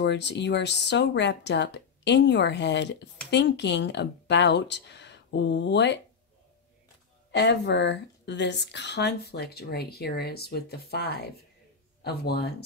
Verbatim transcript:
Swords, you are so wrapped up in your head thinking about whatever this conflict right here is with the Five of Wands.